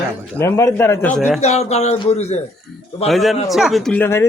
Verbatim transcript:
মেম্বারের দ্বারাইতেছে ওই যে ছবি তুললে